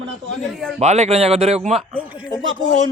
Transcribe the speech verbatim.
Balik na niya ko diri ugma. Ugma pohon.